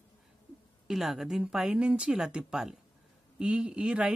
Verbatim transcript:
ఇలాగ దీనిపై నుంచి ఇలా తిప్పాలి. ఈ ఈ రైట్